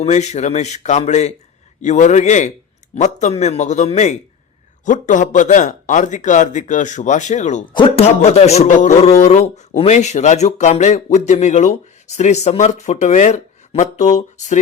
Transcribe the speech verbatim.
ಉಮೇಶ್ ರಮೇಶ್ ಕಾಂಬ್ಳೆ ಇವರಿಗೆ ಮತ್ತೊಮ್ಮೆ ಮಗದೊಮ್ಮೆ ಹುಟ್ಟುಹಬ್ಬದ ಆರ್ಥಿಕ ಆರ್ಥಿಕ ಶುಭಾಶಯಗಳು. ಹುಟ್ಟುಹಬ್ಬದ ಶುಭ ಕೋರುವವರು ಉಮೇಶ್ ರಾಜು ಕಾಂಬ್ಳೆ, ಉದ್ಯಮಿಗಳು, ಶ್ರೀ ಸಮರ್ಥ್ ಫುಟ್ವೇರ್ ಮತ್ತು ಶ್ರೀ